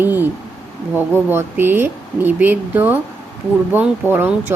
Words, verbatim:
ভগবতে নিবেদ্য পূর্বং পরং চ